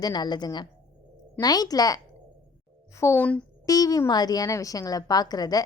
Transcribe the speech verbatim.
இது நல்லதுங்க. நைட்டில் ஃபோன் டிவி மாதிரியான விஷயங்களை பார்க்குறத